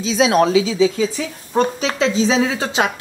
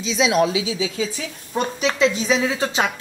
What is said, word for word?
design already দেখিয়েছি, প্রত্যেকটা ডিজাইনেরই তো চারটে